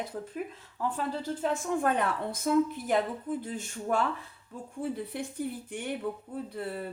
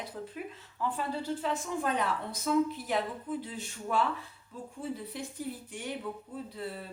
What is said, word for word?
plus. Enfin, de toute façon, voilà, on sent qu'il y a beaucoup de joie, beaucoup de festivités, beaucoup de